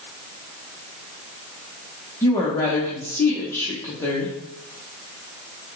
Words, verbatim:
You are rather conceited, shrieked a third.